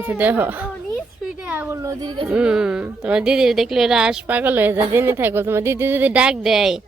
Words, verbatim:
দেখো হম তোমার দিদি দেখলে এরা আস পাগল হয়ে যায় জেনে থাকো তোমার দিদি যদি ডাক দেয়